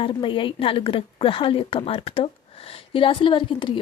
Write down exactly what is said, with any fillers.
ప్రారంభమయ్యాయి నాలుగు గ్రహాల యొక్క మార్పుతో. ఈ రాశుల వారికి ఇంత